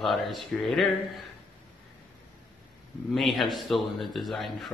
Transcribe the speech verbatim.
Potter's creator may have stolen the design from